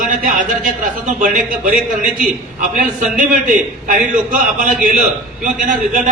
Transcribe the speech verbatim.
त्या आजाराच्या त्रासातून बरे बरे करण्याची आपल्याला संधी मिळते. काही लोक आपल्याला गेलं किंवा त्यांना रिझल्ट